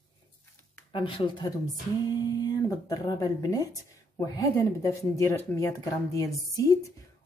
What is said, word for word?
غنخلط هادو مزيان بالضربه البنات، وعاد نبدا في ندير مية غرام ديال الزيت